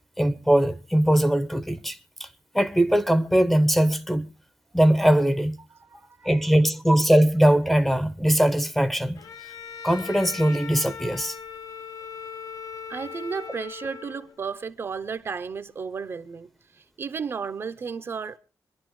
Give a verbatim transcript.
impo- impossible to reach. Yet people compare themselves to them every day. It leads to self doubt and uh, dissatisfaction. Confidence slowly disappears. I think the pressure to look perfect all the time is overwhelming. Even normal things are